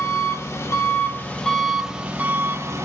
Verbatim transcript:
(no speech)